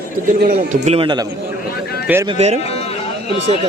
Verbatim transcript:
తుగ్గుల మండలం. పేరు మీ పేరు?